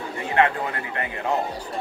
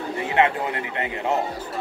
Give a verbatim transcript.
then you're not doing anything at all.